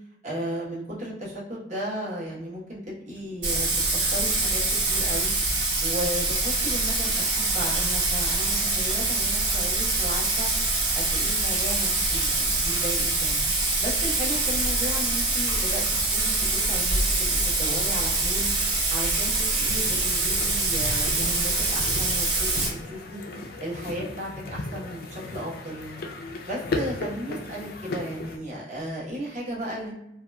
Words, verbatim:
آآ من كتر التشتُّت ده يعني ممكن تبقي بتأثّري في حاجات كتير أوي، وبتحسّي بالندم أكيد بعدها، فأنا متخيّلة تمامًا شعورِك وعارفة قد إيه الموضوع ممكن يعني بيضايقِك يعني. بس الحلو في الموضوع إن أنتِ بدأتِ تكوني بتسعي إن أنتِ تبقي بتدوّري على حلول علشان تبقي بتنزلي مهمتِك أحسن وتبقي بتشوفي الحياة بتاعتِك أحسن بشكل أفضل يعني. بس خلّيني أسألِك كده يعني آآ إيه الحاجة بقى